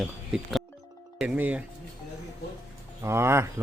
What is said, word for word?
ปิดก่อนเห็นมีอ๋อ